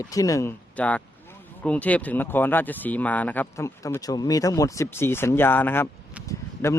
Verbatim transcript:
ที่หนึ่งจากกรุงเทพถึงนครราชสีมานะครับท่านผู้ชมมีทั้งหมดสิบสี่สัญญานะครับดำ